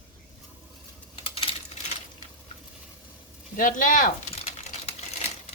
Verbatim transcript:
เดือดแล้ว